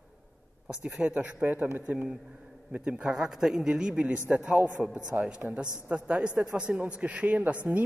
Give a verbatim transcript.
was die Väter später mit dem, mit dem Charakter Indelibilis, der Taufe, bezeichnen. Das, das, da ist etwas in uns geschehen, das nie